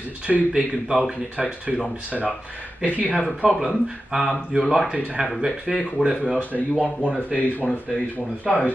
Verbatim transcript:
It's too big and bulky and it takes too long to set up. If you have a problem, um, you're likely to have a wrecked vehicle, whatever else there, you want one of these, one of these, one of those.